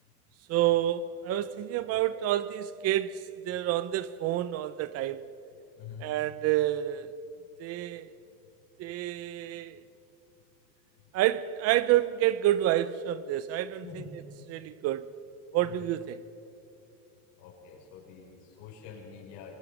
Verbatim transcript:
So I was thinking about all these kids, they're on their phone all the time. And uh, they, they, I, I don't get good vibes from this. I don't think it's really good. What do you think? Okay, so the social media